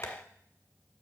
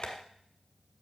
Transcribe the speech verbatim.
(no speech)